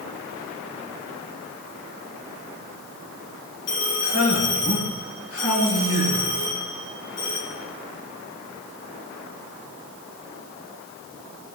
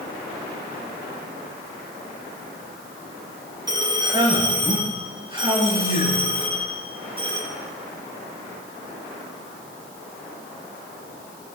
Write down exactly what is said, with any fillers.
Hello, how are you?